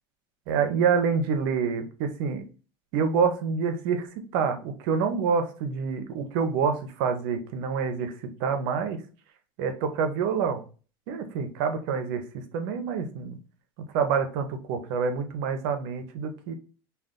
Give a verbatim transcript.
É, e além de ler, porque assim, eu gosto de exercitar. O que eu não gosto de, o que eu gosto de fazer, que não é exercitar mais, é tocar violão. E, enfim, acaba que é um exercício também, mas não trabalha tanto o corpo, trabalha muito mais a mente do que